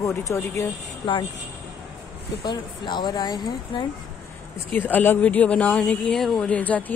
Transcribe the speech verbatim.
गोरी चोरी के प्लांट के ऊपर फ्लावर आए हैं फ्रेंड, इसकी अलग वीडियो बनाने की है, वो रह जाती है।